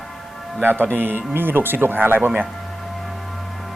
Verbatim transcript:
แล้วตอนนี้มีลูกศิษย์ลูกหาอะไรบ่แม่